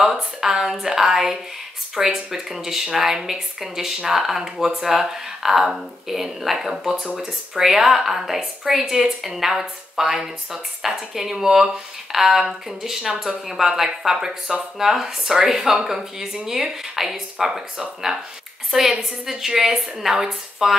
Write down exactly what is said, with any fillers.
and I sprayed it with conditioner. I mixed conditioner and water um, in like a bottle with a sprayer, and I sprayed it, and now it's fine. It's not static anymore. Um, conditioner, I'm talking about like fabric softener. Sorry if I'm confusing you. I used fabric softener. So yeah, this is the dress. Now it's fine.